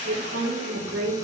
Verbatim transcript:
You're coming in great